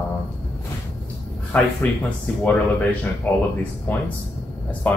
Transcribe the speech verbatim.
uh, high frequency water elevation at all of these points as far